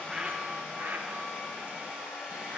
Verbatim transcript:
(no speech)